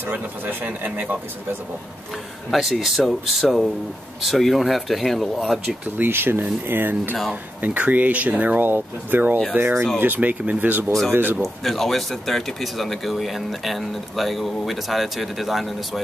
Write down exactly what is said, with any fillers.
original position and make all pieces visible. I see. So, so, so you don't have to handle object deletion and and no. and creation. Yeah. They're all they're all yes. there, and so, you just make them invisible so or visible. The, there's always the thirty pieces on the G U I, and and like we decided to, to design them this way.